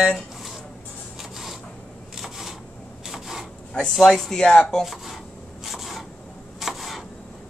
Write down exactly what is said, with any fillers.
And I slice the apple.